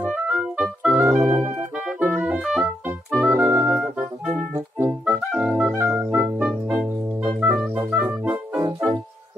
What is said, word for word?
(no speech)